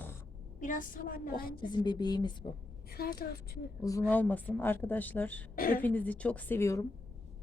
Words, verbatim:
Biraz samanla oh, bence. Bizim bebeğimiz bu. Her taraf tüy. Uzun olmasın arkadaşlar. Hepinizi çok seviyorum.